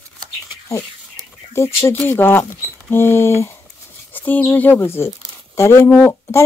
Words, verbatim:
はい。で、次が、えー、スティーブ・ジョブズ。誰も、誰